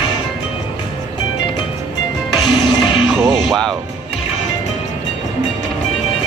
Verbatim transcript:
Cool, wow.